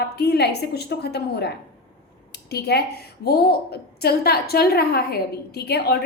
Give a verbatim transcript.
आपकी लाइफ से कुछ तो खत्म हो रहा है, ठीक है, वो चलता चल रहा है अभी, ठीक है, ऑलरेडी